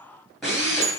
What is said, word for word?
(no speech)